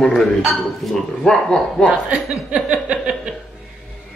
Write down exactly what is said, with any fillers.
Vorrei troppo, vabbè, va, va, va.